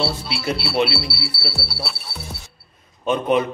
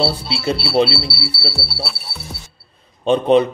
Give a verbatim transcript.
speaker की volume increase कर सकता हूँ और कॉल